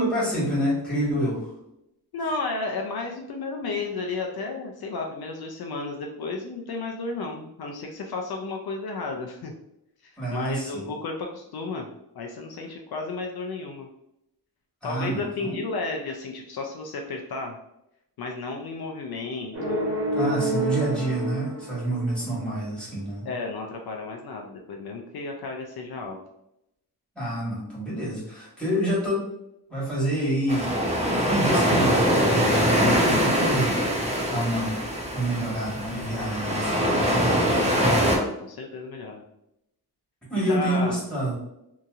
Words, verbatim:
Pra sempre, né? Creio eu. Não, é, é mais no primeiro mês ali, até, sei lá, primeiras duas semanas depois não tem mais dor não. A não ser que você faça alguma coisa errada. Ah, Mas o, o sim. corpo acostuma, aí você não sente quase mais dor nenhuma. Ah, Talvez não. assim de Então. leve, assim, tipo, só se você apertar, mas não em movimento. Ah, sim, no dia a dia, né? Você faz movimentos normais, assim, né? É, não atrapalha mais nada depois, mesmo que a carga seja alta. Ah, não, então beleza. Porque eu já tô. Vai fazer aí um mês que eu tô fazendo academia, já deu pra dar uma, uma melhorada, uma aliviada nessa parte, né? Com certeza melhora. E E eu tenho tá, gostado.